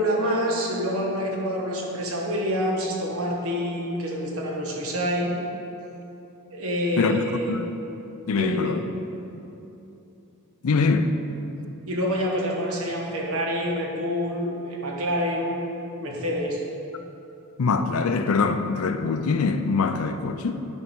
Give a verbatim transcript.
Una más, luego alguna que te pueda dar una sorpresa Williams, Aston Martin, que es donde están los Suicide. Eh, Pero, dime, dime, perdón. Dime, dime. Y luego ya pues las buenas serían Ferrari, Red Bull, McLaren, Mercedes. McLaren, perdón, Red Bull tiene marca de coche.